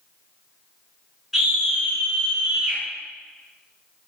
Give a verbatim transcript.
(no speech)